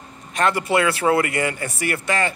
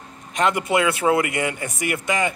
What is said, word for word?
have the player throw it again, and see if that